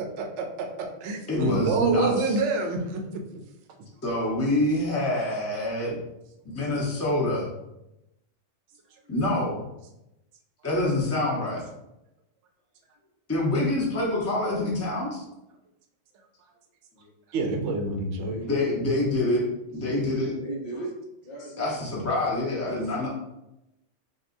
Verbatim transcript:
It was Oh, not. was it them? So we had Minnesota. No, that doesn't sound right. Did Wiggins play with Karl Anthony Towns? Yeah, they played with each other. They they did it. They did it. They did it. That's a surprise. Yeah, I did not know.